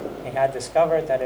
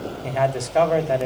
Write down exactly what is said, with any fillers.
He had discovered that